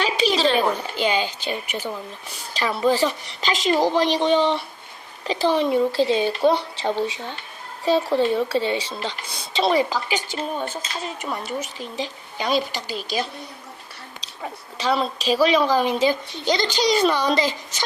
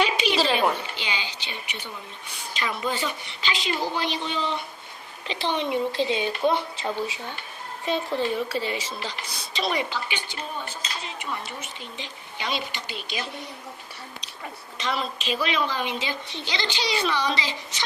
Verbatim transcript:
해피 드래곤. 예, 제, 죄송합니다. 잘 안 보여서. 팔십오 번이고요. 패턴은 이렇게 되어 있고, 자, 보이시나요? 큐알코드 이렇게 되어 있습니다. 참고로 밖에서 찍는 거라서 사진이 좀 안 좋을 수도 있는데, 양해 부탁드릴게요. 다음은 개걸 영감인데요. 얘도 책에서 나오는데,